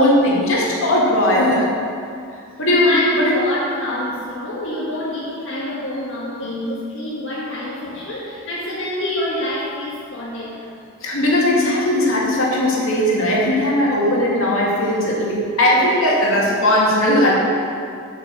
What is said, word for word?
own thing, just about royal. But you might, but what counts, you know, you don't need to climb the whole mountain. Just clean one tiny section, and suddenly your life feels sorted. Because exactly satisfaction is crazy. Now, every time I open it now, I feel it's- I feel like responsible.